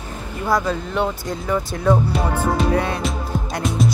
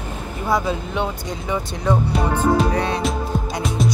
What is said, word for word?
You have a lot, a lot, a lot more to learn and enjoy.